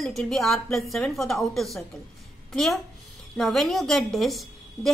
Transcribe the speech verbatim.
it will be r plus seven for the outer circle. Clear? Now when you get this,